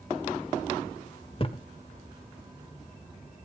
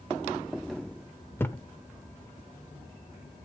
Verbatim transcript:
(no speech)